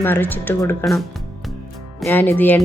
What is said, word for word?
മറിച്ചിട്ട് കൊടുക്കണം. ഞാനിത്